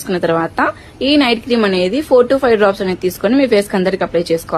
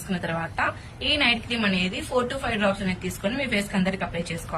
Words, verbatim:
తీసుకున్న తర్వాత ఈ నైట్ క్రీమ్ అనేది ఫోర్ టు ఫైవ్ డ్రాప్స్ అనేది తీసుకొని మీ ఫేస్ కి అందరికి అప్లై చేసుకోవాలి.